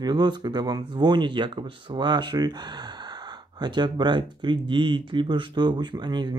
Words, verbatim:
довелось, когда вам звонят якобы с вашей, хотят брать кредит, либо что, в общем, они